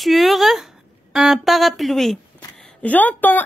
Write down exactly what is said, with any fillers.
sur un parapluie. J'entends